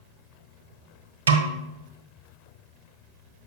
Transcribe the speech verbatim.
(no speech)